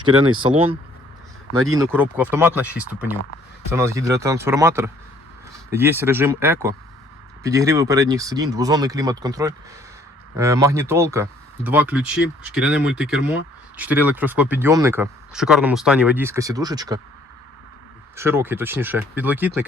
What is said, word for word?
Шкіряний салон, надійну коробку автомат на шість ступенів. Це у нас гідротрансформатор. Є режим еко, підігріви передніх сидінь, двозонний клімат-контроль, магнітолка, два ключі, шкіряне мультикермо, чотири електросклопідйомника, в шикарному стані водійська сідушечка, широкий, точніше, підлокітник